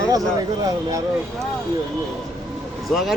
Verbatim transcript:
Gracias,